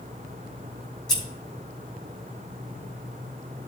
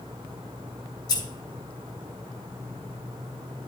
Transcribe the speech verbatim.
(no speech)